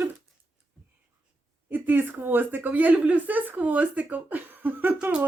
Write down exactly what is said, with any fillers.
І ти з хвостиком. Я люблю все з хвостиком.